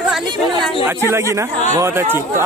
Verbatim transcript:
अच्छी लगी ना? बहुत अच्छी।